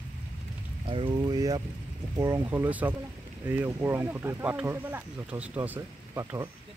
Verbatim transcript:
আৰু এয়া ওপৰ অংশলৈ সব এই ওপৰ অংশটো পাথৰ যথেষ্ট আছে পাথৰ